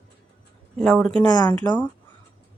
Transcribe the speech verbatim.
ఇలా ఉడికిన దాంట్లో